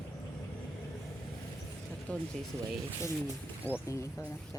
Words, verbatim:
ต้นสวยๆต้นอวบอย่างนี้ก็จะ